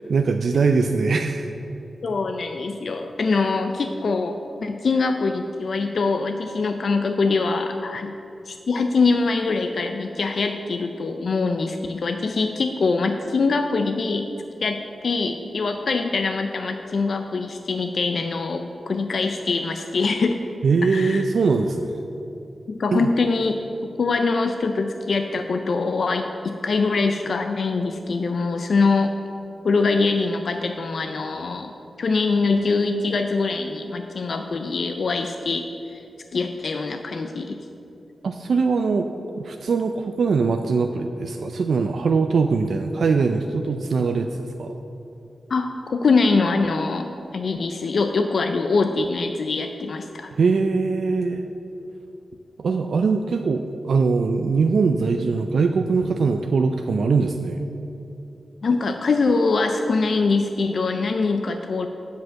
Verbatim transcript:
なんか時代ですね。そうなんですよ。あの、結構、マッチングアプリって割と私の感覚では、はなな、はちねんまえぐらいからめっちゃ流行っていると思うんですけど、私結構マッチングアプリで付き合って、で、別れたらまたマッチングアプリしてみたいなのを繰り返していまして。ええ、そうなんですね。なんか本当に、職場の人と付き合ったことは一回ぐらいしかないんですけども、そのブルガリア人の方ともあの、去年のじゅういちがつぐらいにマッチングアプリでお会いして付き合ったような感じです。あ、それはあの、普通の国内のマッチングアプリですか？それともあの、ハロートークみたいな海外の人とつながるやつですか？あ、国内のあの、あれです。よ、よくある大手のやつでやってました。へえ。あ、じゃあ、あれも結構、あの、日本在住の外国の方の登録とかもあるんですね。なんか数は少ないんですけど、何人か登